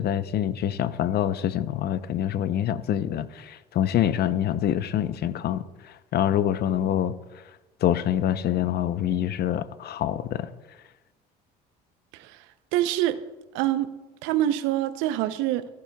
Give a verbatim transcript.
在心里去想烦躁的事情的话，肯定是会影响自己的，从心理上影响自己的生理健康。然后如果说能够走神一段时间的话，无疑是好的。但是，嗯，他们说最好是